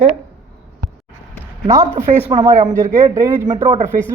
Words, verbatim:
North face பண்ண மாதிரி அமைஞ்சிருக்கு. Drainage metro water face